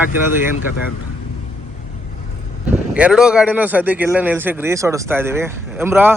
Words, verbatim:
ಹಾಕಿರೋದು ಏನು ಕತೆ ಅಂತ. ಎರಡೂ ಗಾಡಿನೂ ಸದ್ಯಕ್ಕೆ ಇಲ್ಲೇ ನಿಲ್ಲಿಸಿ ಗ್ರೀಸ್ ಹೊಡಿಸ್ತಾ ಇದ್ದೀವಿ. ಎಮ್ರಾ